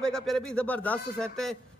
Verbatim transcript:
Mega प्यारे भी जबरदस्त सेट है।